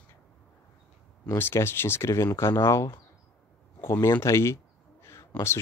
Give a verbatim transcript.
Não esquece de te inscrever no canal, comenta aí uma sugestão.